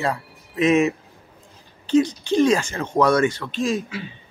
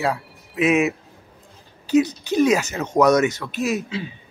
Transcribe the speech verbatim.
Eh, ¿qué, ¿Qué le hace al jugador eso? ¿Qué,